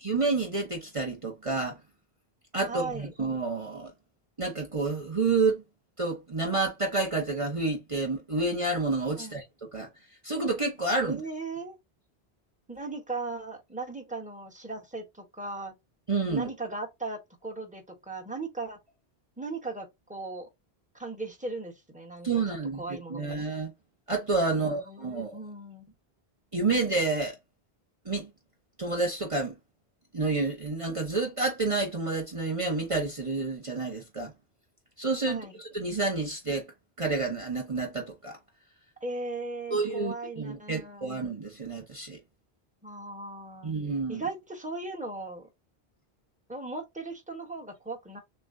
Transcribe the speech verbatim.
夢に出てきたりとか、あと、はい。こうなんかこう、ふーっと生あったかい風が吹いて、上にあるものが落ちたりとか、そういうこと結構あるんです。ねえ、何か、何かの知らせとか、うん。何かがあったところでとか、何か、何かがこう、関係してるんですね。なんそうかちょっと怖いなんですよものが。ね。あとは、あの、ねえ、うん。夢で、み、友達とかのゆ、なんかずっと会ってない友達の夢を見たりするじゃないですか。そうすると、ちょはい。っとに、さんにちして彼がな亡くなったとか、えー、そういう怖いなのも結構あるあ。んですよね、私。うああ、意ん。外とそういうのを持ってる人の方が怖くな